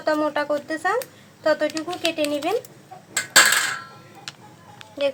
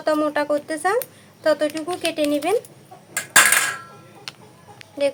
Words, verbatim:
যত মোটা করতে চান ততটুকু কেটে নেবেন।